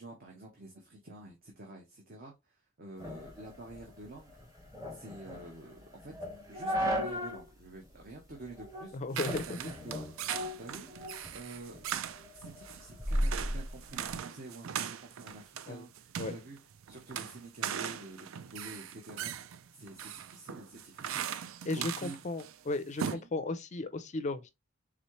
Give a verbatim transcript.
gens, par exemple les Africains, et cetera, et cetera, euh, la barrière de langue, c'est euh, en fait juste la barrière de langue. Je vais rien te donner de plus. Oh, ouais. C'est-à-dire que, t'as vu, euh, c'est difficile quand même de bien comprendre en français ou un peu de comprendre en africain. Ouais. T'as vu, surtout les Sénégalais, les Congolais, et cetera. C'est difficile, c'est difficile. Et je comprends, ouais, je comprends aussi, aussi leur